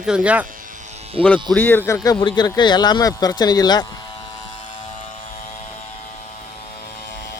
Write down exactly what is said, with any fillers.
இருக்குதுங்க. உங்களுக்கு குடியிருக்கிறக்க முடிக்கிறக்க எல்லாமே பிரச்சனை இல்லை.